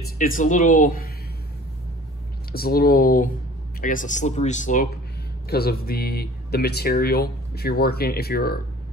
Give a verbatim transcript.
It's, it's a little, it's a little, I guess, a slippery slope because of the the material. If you're working, if you're